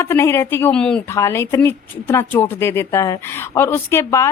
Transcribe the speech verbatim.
नहीं रहती कि वो मुंह उठा ले, इतनी इतना चोट दे देता है। और उसके बाद